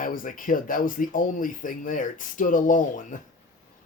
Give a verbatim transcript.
I was a kid, that was the only thing there. It stood alone.